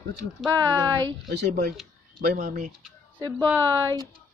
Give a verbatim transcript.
Let's go. Bye. Ay, say bye. Bye, mommy. Say bye.